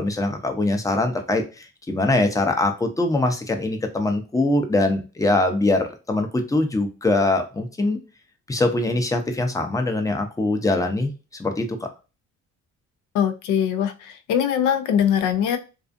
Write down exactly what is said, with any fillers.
Misalnya Kakak punya saran terkait gimana ya cara aku tuh memastikan ini ke temenku dan ya biar temenku itu juga mungkin bisa punya inisiatif yang sama dengan yang aku jalani, seperti itu, Kak. Oke, wah ini memang kedengarannya